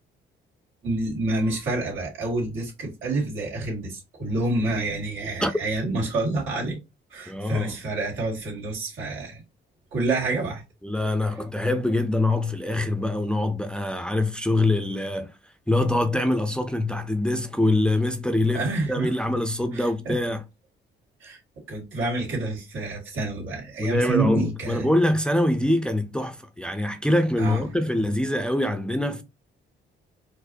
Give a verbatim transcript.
ما مش فارقة بقى، أول ديسك في ألف زي آخر ديسك، كلهم ما يعني عيال ما شاء الله عليه. فمش اه. فارقة تقعد في النص، فكلها حاجة واحدة. لا انا كنت احب جدا اقعد في الاخر بقى، ونقعد بقى عارف شغل ال- اللي هو تقعد تعمل اصوات من تحت الديسك والمستر يلف كده مين اللي عمل الصوت ده وبتاع. كنت بعمل كده في في ثانوي بقى، أيام ونعمل ثانوي عمر، ما انا كان. بقول لك ثانوي دي كانت تحفه، يعني احكي لك من آه. المواقف اللذيذه قوي عندنا في